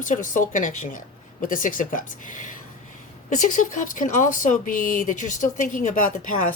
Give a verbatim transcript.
sort of soul connection here with the Six of Cups. The Six of Cups can also be that you're still thinking about the past.